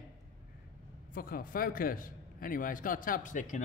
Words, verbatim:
Fuck off, focus. Anyway, it's got a tab sticking